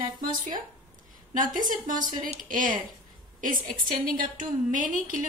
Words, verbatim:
atmosphere. Now this atmospheric air is extending up to many kilometers